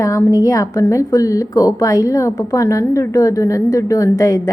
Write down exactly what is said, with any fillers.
ರಾಮನಿಗೆ ಅಪ್ಪನ ಮೇಲೆ ಫುಲ್ ಕೋಪ. ಇಲ್ಲ ಪಪ್ಪ ನನ್ನ ದುಡ್ಡು ಅದು ನನ್ನ ದುಡ್ಡು ಅಂತ ಇದ್ದ.